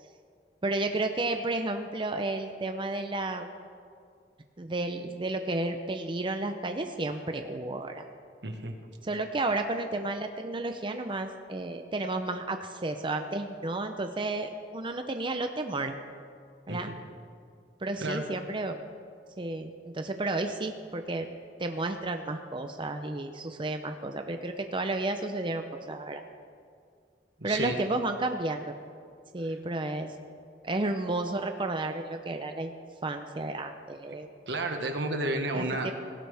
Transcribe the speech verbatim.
Pero yo creo que, por ejemplo, el tema de la, del, de lo que es el peligro en las calles siempre hubo ahora. Ujú. Solo que ahora con el tema de la tecnología nomás eh, tenemos más acceso. Antes no, entonces uno no tenía lo temor, ¿verdad? Ujú. Pero sí, Claro. siempre, sí. Entonces, pero hoy sí, porque te muestran más cosas y suceden más cosas. Pero creo que toda la vida sucedieron cosas ahora. Pero los Sí, tiempos van cambiando. Sí, pero es, es hermoso recordar lo que era la infancia de antes. claro, entonces como que te viene Ese una, tipo.